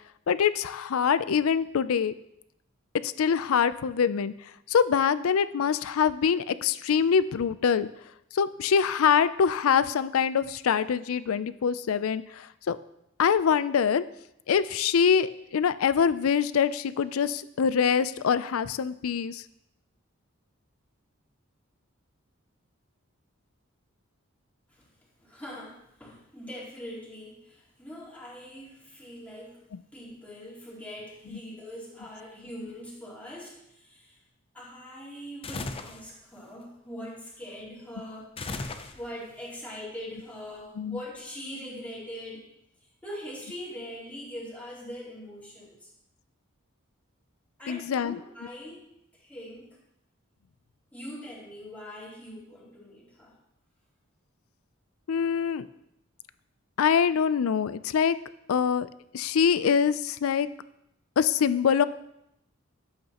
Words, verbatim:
But it's hard even today. It's still hard for women. So back then it must have been extremely brutal. So she had to have some kind of strategy twenty-four seven. So I wonder if she, you know, ever wished that she could just rest or have some peace. Huh, definitely. You know, I feel like people forget leaders are humans first. I would ask her what scared her, what excited her, what she regretted. No, history rarely gives us their emotions. And you know, Exactly. I think you tell me why you want to meet her. Hmm, I don't know. It's like uh, she is like a symbol of